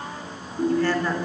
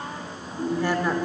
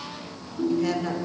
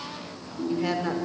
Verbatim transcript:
Enak.